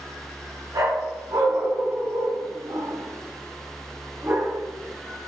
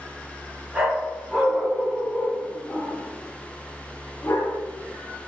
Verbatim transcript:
(no speech)